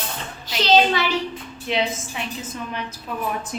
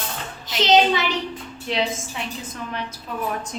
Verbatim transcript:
share ಮಾಡಿ. Yes, thank you so much for watching.